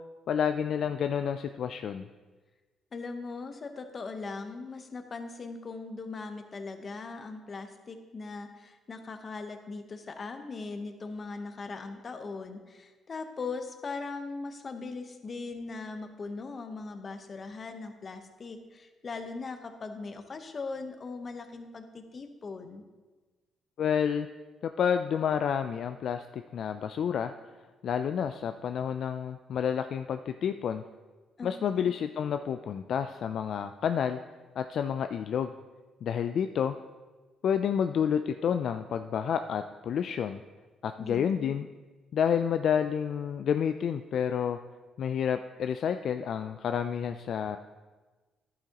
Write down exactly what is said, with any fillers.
palagi na lang gano'n ang sitwasyon? Alam mo, sa totoo lang, mas napansin kong dumami talaga ang plastic na nakakalat dito sa amin nitong mga nakaraang taon. Tapos, parang mas mabilis din na mapuno ang mga basurahan ng plastic, lalo na kapag may okasyon o malaking pagtitipon. Well, kapag dumarami ang plastic na basura, lalo na sa panahon ng malalaking pagtitipon, mas mabilis itong napupunta sa mga kanal at sa mga ilog. Dahil dito, pwedeng magdulot ito ng pagbaha at polusyon. At gayon din, dahil madaling gamitin pero mahirap i-recycle ang karamihan sa